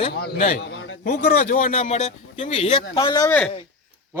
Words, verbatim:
નહીં. શું કરવા જોવા ના મળે? કેમ કે એક ફાઇલ આવે